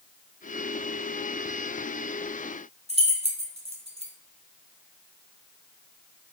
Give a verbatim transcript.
(no speech)